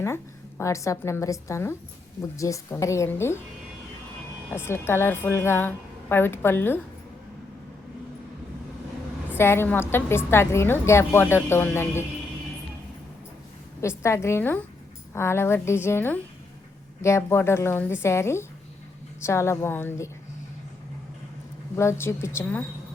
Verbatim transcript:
WhatsApp number ఇస్తాను, book చేసుకోండి. సరే అండి, అసలు కలర్ఫుల్గా పవిటి పళ్ళు, శారీ మొత్తం పిస్తా గ్రీను గ్యాప్ బార్డర్తో ఉందండి. పిస్తా green all over design gap బార్డర్లో ఉంది శారీ, చాలా బాగుంది. బ్లౌజ్ చూపించమ్మా.